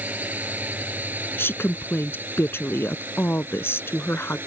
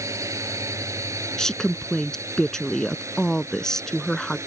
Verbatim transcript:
She complained bitterly of all this to her husband.